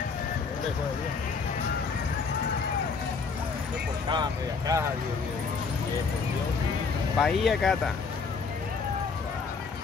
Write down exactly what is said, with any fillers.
Bahía Cata.